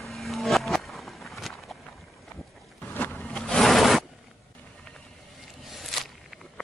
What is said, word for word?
(no speech)